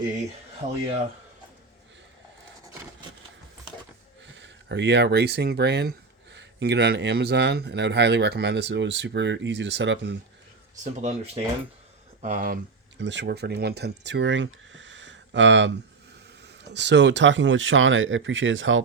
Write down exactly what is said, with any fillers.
a Hell Yeah or Yeah Racing brand. You can get it on Amazon, and I would highly recommend this. It was super easy to set up and simple to understand. Um, and this should work for any one tenth touring. Um, so talking with Sean, I, I appreciate his help.